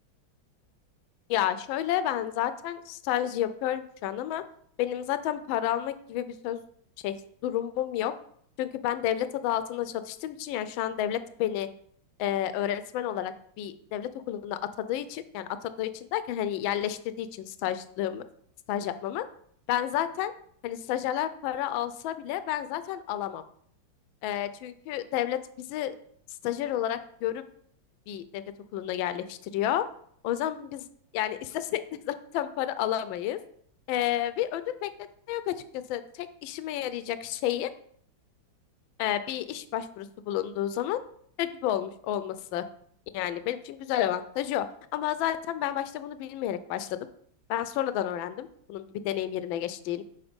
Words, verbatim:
Ya şöyle ben zaten staj yapıyorum şu an ama benim zaten para almak gibi bir söz şey durumum yok. Çünkü ben devlet adı altında çalıştığım için yani şu an devlet beni e, öğretmen olarak bir devlet okuluna atadığı için yani atadığı için derken hani yerleştirdiği için stajlığımı, staj yapmamı ben zaten hani stajyerler para alsa bile ben zaten alamam. E, çünkü devlet bizi stajyer olarak görüp bir devlet okuluna yerleştiriyor. O yüzden biz yani istesek de zaten para alamayız. E, bir ödül beklentisi yok açıkçası. Tek işime yarayacak şeyin e, bir iş başvurusu bulunduğu zaman tecrübe olmuş olması. Yani benim için güzel avantajı o. Ama zaten ben başta bunu bilmeyerek başladım. Ben sonradan öğrendim bunun bir deneyim yerine geçtiğini.